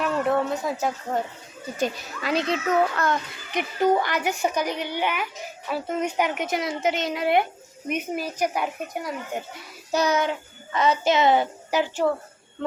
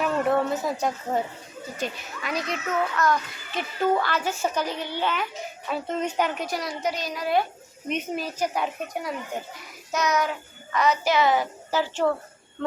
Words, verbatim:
Video अमेझॉनचा घर तिथे. आणि किट्टू किट्टू आजच सकाळी गेलेला आहे आणि तो वीस तारखेच्या नंतर येणार आहे, वीस मेच्या तारखेच्या नंतर. तर त्या तर चो